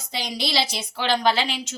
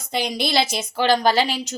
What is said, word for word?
వస్తాయండి ఇలా చేసుకోవడం వల్ల. నేను